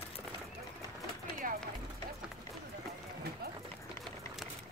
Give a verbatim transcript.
Ja, maar ik moet even de poeder eruit hebben.